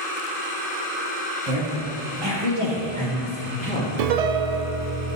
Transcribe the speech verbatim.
Every day I must help.